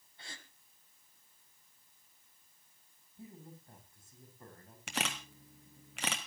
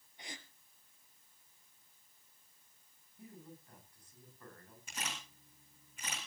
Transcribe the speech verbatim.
You look back to see a bird up there.